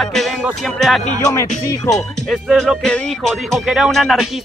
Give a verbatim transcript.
Que vengo siempre aquí, yo me exijo. Esto es lo que dijo, dijo que era un anarquista.